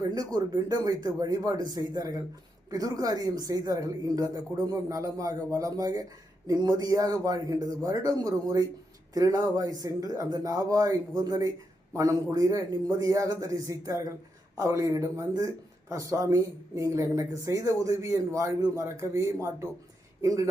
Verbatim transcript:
பெண்ணுக்கு ஒரு பிண்டம் வைத்து வழிபாடு செய்தார்கள், பிதுர்காரியம் செய்தார்கள். இன்று அந்த குடும்பம் நலமாக வளமாக நிம்மதியாக வாழ்கின்றது. வருடம் ஒரு முறை திருநாவாய் சென்று அந்த நாவாய் முகுந்தனை மனம் குளிர நிம்மதியாக தரிசித்தார்கள். அவர்களிடம் வந்து, சுவாமி, நீங்கள் எனக்கு செய்த உதவி என் வாழ்வில் மறக்கவே மாட்டோம். இன்று